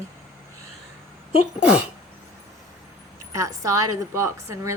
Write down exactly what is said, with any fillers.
outside of the box and really